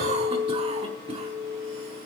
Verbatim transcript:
(no speech)